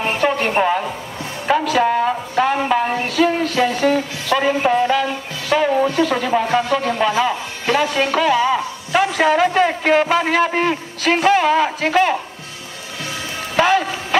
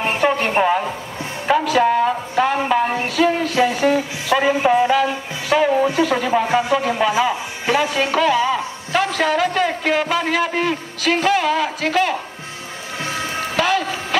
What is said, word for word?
做真团，感谢甘万兴先生所领导咱所有技术人员跟做人员哦，今仔辛苦啊！感谢咱这桥班兄弟辛苦啊，辛苦！来。